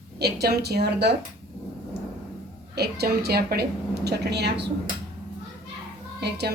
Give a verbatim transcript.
એક ચમચી હળદર, એક ચમચી આપણે ચટણી નાખશું, એક ચમચી